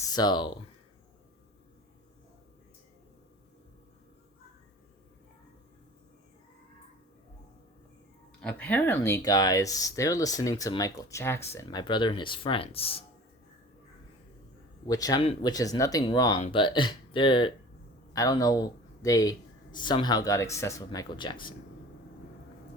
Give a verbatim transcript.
So, apparently, guys, they're listening to Michael Jackson, My Brother and His Friends, which I'm, which is nothing wrong, but they're, I don't know, they somehow got obsessed with Michael Jackson.